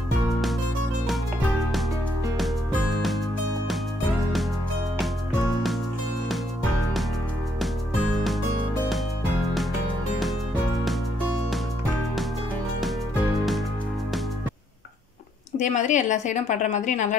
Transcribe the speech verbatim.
இதே மாதிரி எல்லா சைடும் படுற மாதிரி நல்லா